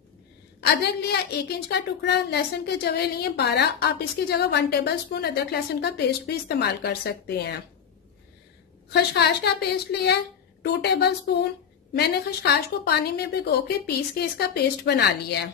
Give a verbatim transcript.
अदरक लिया एक इंच का टुकड़ा, लहसुन के जवे लिए बारह। आप इसकी जगह वन टेबल स्पून अदरक लहसुन का पेस्ट भी इस्तेमाल कर सकते हैं। खसखस का पेस्ट लिया है टू टेबल स्पून। मैंने खसखस को पानी में भिगो के पीस के इसका पेस्ट बना लिया है।